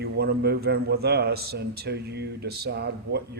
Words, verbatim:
You want to move in with us until you decide what you